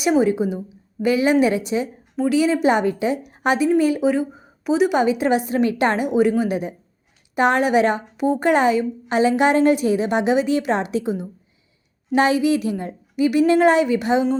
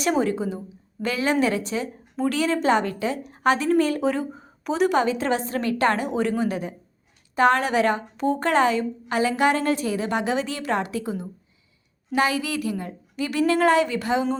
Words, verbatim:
കലശമൊരുക്കുന്നു. വെള്ളം നിറച്ച് മുടിയന് പ്ലാവിട്ട് അതിനുമേൽ ഒരു പുതു പവിത്ര വസ്ത്രമിട്ടാണ് ഒരുങ്ങുന്നത്. താളവര പൂക്കളായും അലങ്കാരങ്ങൾ ചെയ്ത് ഭഗവതിയെ പ്രാർത്ഥിക്കുന്നു. നൈവേദ്യങ്ങൾ. വിഭിന്നങ്ങളായ വിഭവങ്ങൾ